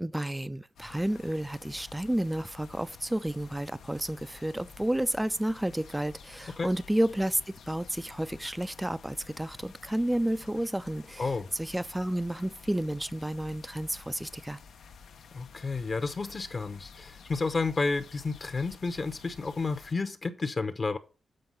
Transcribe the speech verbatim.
Beim Palmöl hat die steigende Nachfrage oft zur Regenwaldabholzung geführt, obwohl es als nachhaltig galt. Okay. Und Bioplastik baut sich häufig schlechter ab als gedacht und kann mehr Müll verursachen. Oh, Solche Erfahrungen machen viele Menschen bei neuen Trends vorsichtiger. okay. Ja, das wusste ich gar nicht. Ich muss ja auch sagen, bei diesen Trends bin ich ja inzwischen auch immer viel skeptischer mittlerweile.